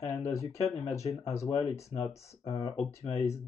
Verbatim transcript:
And as you can imagine as well, it's not uh, optimized